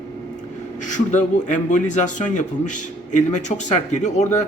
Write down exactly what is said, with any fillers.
Şurada bu embolizasyon yapılmış. Elime çok sert geliyor. Orada